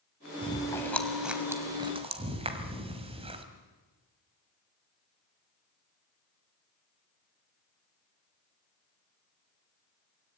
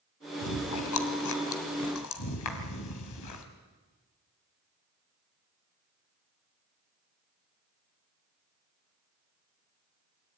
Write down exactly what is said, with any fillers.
(no speech)